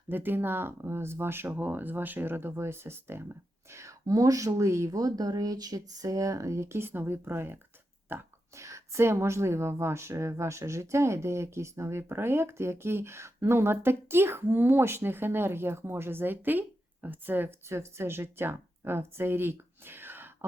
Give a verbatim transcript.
дитина з, вашого, з вашої родової системи. Можливо, до речі, це якийсь новий проєкт. Так, це, можливо, ваше, ваше життя, іде якийсь новий проєкт, який ну, на таких мощних енергіях може зайти в це, в це, в це життя, в цей рік.